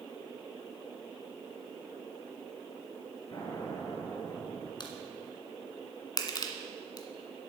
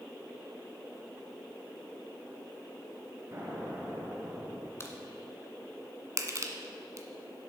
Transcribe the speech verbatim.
(no speech)